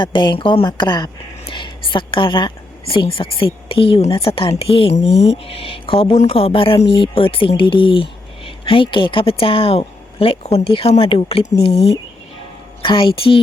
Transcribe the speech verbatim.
ป้าแตงก็มากราบสักการะสิ่งศักดิ์สิทธิ์ที่อยู่ณสถานที่แห่งนี้ขอบุญขอบารมีเปิดสิ่งดีๆให้แก่ข้าพเจ้าและคนที่เข้ามาดูคลิปนี้ใครที่